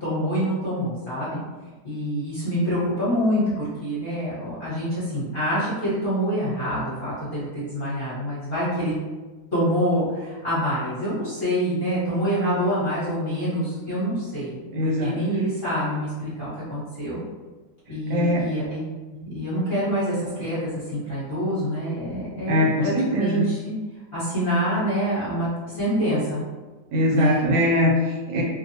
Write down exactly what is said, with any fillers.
Tô e não tô, sabe. E isso me preocupa muito, porque, né, o a gente, assim, acha que ele tomou errado, o fato dele ter desmaiado, mas vai que ele tomou a mais, eu não sei, né, tomou errado ou a mais ou menos, eu não sei, porque nem Exato. ele sabe me explicar o que aconteceu. E É. e a e e eu não quero mais essas quedas, assim, pra idoso, né, é É, com certeza. praticamente assinar, né, uma sentença, Exato. né. É é